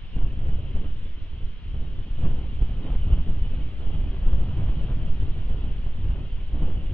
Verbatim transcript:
(no speech)